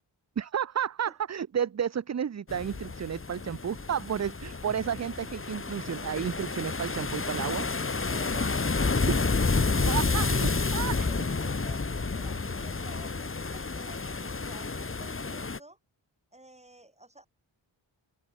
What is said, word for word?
De, de esos que necesitan instrucciones para el champú. Ah, por, es- por esa gente que hay, que instrucción, hay instrucciones para el champú y para el agua. Entonces, básicamente lo que, lo que me dijo, eh, o sea,